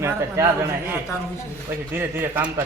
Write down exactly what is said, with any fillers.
ચાર જણા છે, પછી ધીરે ધીરે કામકાજ